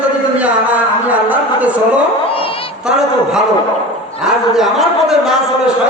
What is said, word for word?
যদি তুমি আমার আমি আল্লাহর পথে চলো তাহলে তো ভালো, আর যদি আমার পথে না চলে